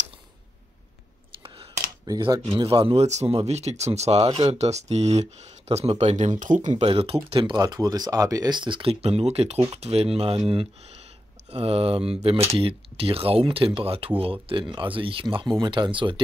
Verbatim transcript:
Wie gesagt, mir war nur jetzt nochmal wichtig zum sagen, dass die, dass man bei dem Drucken, bei der Drucktemperatur des A B S, das kriegt man nur gedruckt, wenn man, ähm, wenn man die, die Raumtemperatur, denn, also ich mache momentan so eine